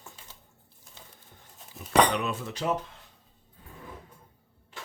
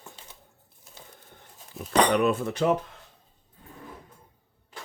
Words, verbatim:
We'll put that over the top.